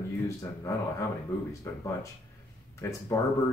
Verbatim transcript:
used in I don't know how many movies, but a bunch. It's Barber